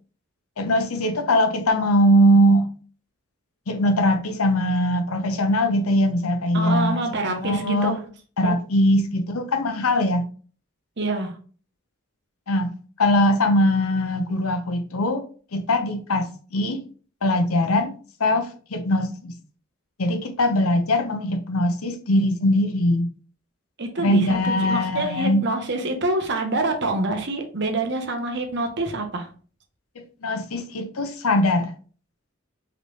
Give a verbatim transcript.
Hipnosis itu kalau kita mau hipnoterapi sama profesional gitu ya, misalnya kayak oh, terapis gitu, terapis gitu kan mahal ya. Iya. Nah, kalau sama guru aku itu kita dikasih pelajaran self hypnosis. Jadi kita belajar menghipnosis diri sendiri. Itu Beda. Bisa tuh, maksudnya hipnosis itu sadar atau enggak sih? Bedanya sama hipnotis apa? Hipnosis itu sadar.